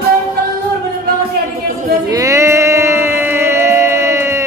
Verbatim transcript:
Telur bener banget ya adiknya.